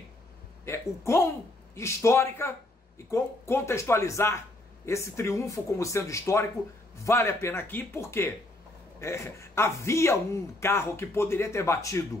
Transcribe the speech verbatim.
é, o quão histórica e com contextualizar esse triunfo como sendo histórico vale a pena aqui, porque é, havia um carro que poderia ter batido